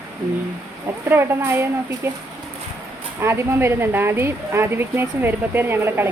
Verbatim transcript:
എത്ര പെട്ടെന്നായോ നോക്കിക്കേ. ആദിമം വരുന്നുണ്ട്. ആദി ആദി വിഘ്നേശൻ വരുമ്പോഴത്തേനും ഞങ്ങൾ കളി